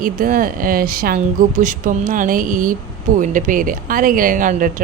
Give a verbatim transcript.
ഇത് ശംഖുപുഷ്പം എന്നാണ് ഈ പൂവിൻ്റെ പേര്. ആരെങ്കിലും കണ്ടിട്ടുണ്ട്?